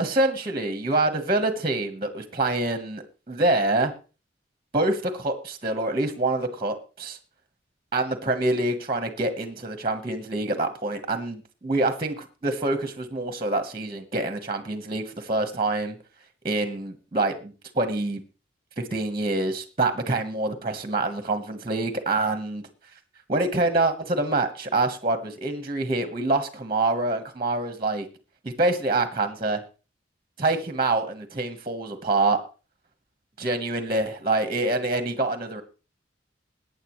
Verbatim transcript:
essentially, you had a Villa team that was playing there, both the cups still, or at least one of the cups, and the Premier League trying to get into the Champions League at that point. And we, I think the focus was more so that season, getting the Champions League for the first time in like twenty, fifteen years. That became more the pressing matter than the Conference League. And when it came down to the match, our squad was injury hit. We lost Kamara, and Kamara's like, he's basically our Kante. Take him out and the team falls apart. Genuinely. like, it, and, and he got another